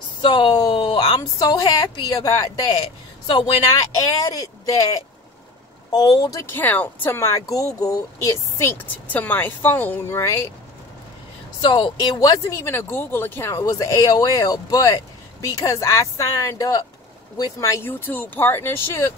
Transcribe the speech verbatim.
So I'm so happy about that. So when I added that old account to my Google, it synced to my phone, right? So it wasn't even a Google account, it was an A O L, but because I signed up with my YouTube partnership,